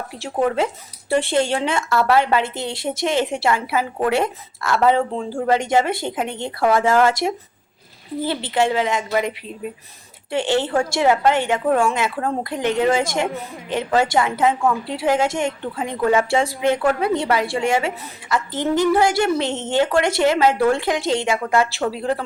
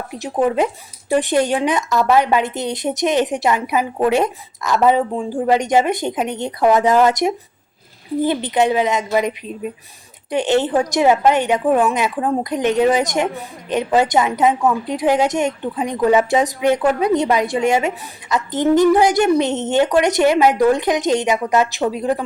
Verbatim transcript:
কিছু করবে। তো সেই জন্য আবার বাড়িতে এসেছে, এসে চান টান করে আবার ও বন্ধুর বাড়ি যাবে, সেখানে গিয়ে খাওয়া দাওয়া আছে, নিয়ে বিকালবেলা একবারে ফিরবে। তো এই হচ্ছে ব্যাপার। এই দেখো রং এখনও মুখে লেগে রয়েছে। এরপরে চান টান কমপ্লিট হয়ে গেছে, একটুখানি গোলাপ জল স্প্রে করবে, নিয়ে বাড়ি চলে যাবে। আর তিন দিন ধরে যে ইয়ে করেছে, মানে দোল খেলেছে, এই দেখো তার ছবিগুলো